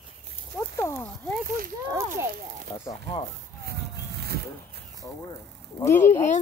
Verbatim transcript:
What the heck was that? Okay, guys. That's a hawk. Oh, where? Oh, did no, you hear that?